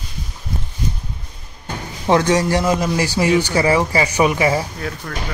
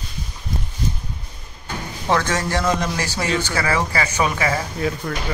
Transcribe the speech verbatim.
और जो engine oil हमने इसमें यूज़ करा है वो कैस्ट्रॉल का है, एयर फिल्टर।